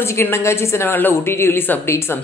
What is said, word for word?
chicken ടങ്കാച്ചി സിനിമകളുടെ O T T release updates